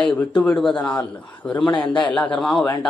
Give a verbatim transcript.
விட்டு விடுவதனால் வெறுமனை எந்த எல்லா கர்மாவும் வேண்டாம்